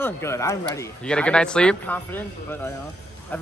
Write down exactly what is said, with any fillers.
feeling good. I'm ready. You get a good night's sleep? I'm confident, but I know.